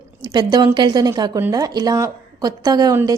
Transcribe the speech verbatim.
పెద్ద వంకాయలతోనే కాకుండా ఇలా కొత్తగా ఉండే